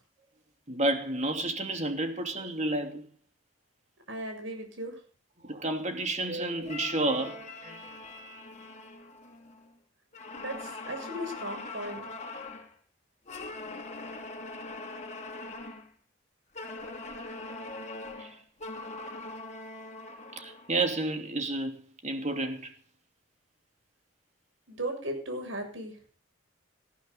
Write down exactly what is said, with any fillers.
But no system is one hundred percent reliable. I agree with you. The competitions and ensure That's actually a strong point. yes and is uh, important. Don't get too happy.